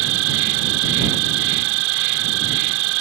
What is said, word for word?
(no speech)